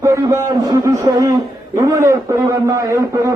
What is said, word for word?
পরিবার শুধু শহীদ ইমনের পরিবার নয়, এই পরিবার